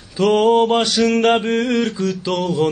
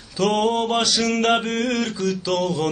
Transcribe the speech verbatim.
Toğ başında bürküt dolgun